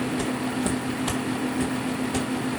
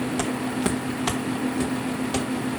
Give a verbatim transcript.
(no speech)